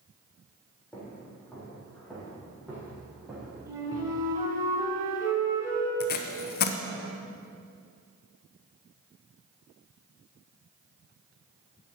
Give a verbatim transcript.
(no speech)